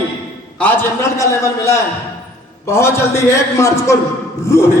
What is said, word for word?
आज एमरल्ड का लेवल मिला है, बहुत जल्दी एक मार्च को